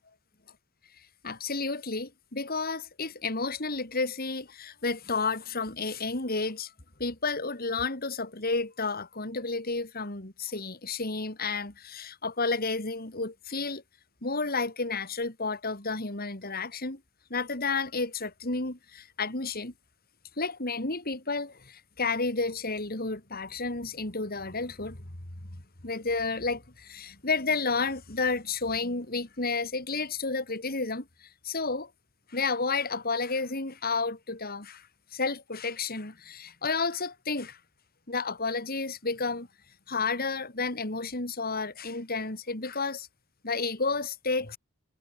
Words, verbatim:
Absolutely, because if emotional literacy were taught from a young age, people would learn to separate the accountability from sa- shame, and apologizing would feel more like a natural part of the human interaction rather than a threatening admission. Like many people carry their childhood patterns into the adulthood, whether like where they learn that showing weakness it leads to the criticism, so they avoid apologizing out to the self protection. I also think the apologies become harder when emotions are intense it because the ego takes